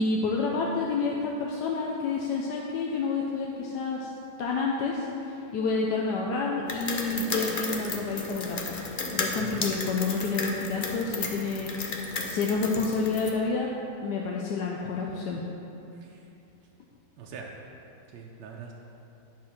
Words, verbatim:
Y por otra parte tiene estas personas que dicen, ¿sabes qué? Yo no voy a estudiar quizás tan antes y voy a dedicarme a ahorrar y voy a tener otro país para casa. Por ejemplo, que cuando uno tiene estudiantes y tiene cero responsabilidad de la vida, me parece la mejor opción. O sea, sí, la verdad.